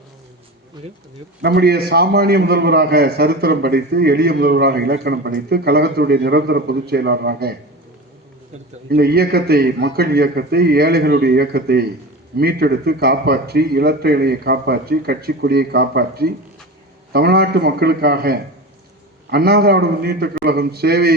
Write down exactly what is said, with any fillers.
நம்முடைய சாமானிய முதல்வராக சரித்திரம் படைத்து, எளிய முதல்வராக இலக்கணம் படைத்து, கழகத்துடைய நிரந்தர பொதுச் செயலாளராக இந்த இயக்கத்தை, மக்கள் இயக்கத்தை, ஏழைகளுடைய இயக்கத்தை மீட்டெடுத்து காப்பாற்றி, இலத்த இலையை காப்பாற்றி, கட்சி கொடியை காப்பாற்றி, தமிழ்நாட்டு மக்களுக்காக அண்ணா திராவிட முன்னேற்ற கழகம் சேவை